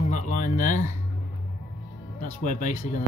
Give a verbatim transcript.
on that line there. That's where basically going